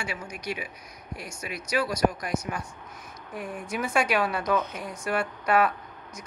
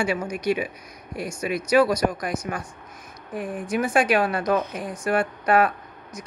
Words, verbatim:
でもできるストレッチをご紹介します。えー、事務作業など、えー、座った時